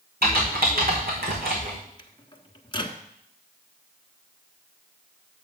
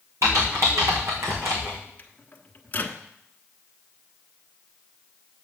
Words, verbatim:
(no speech)